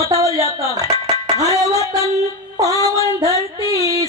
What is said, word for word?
बतावल जाता। अरे वतन पावन धरती